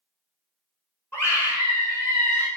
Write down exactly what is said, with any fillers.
(no speech)